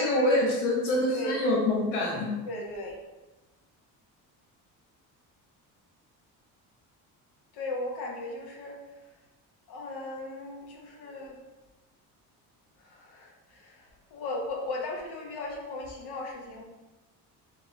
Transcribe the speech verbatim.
这个我也是真的深对有同感。对对对，我感觉就是，嗯，就是我我我当时就遇到一些莫名其妙的事情，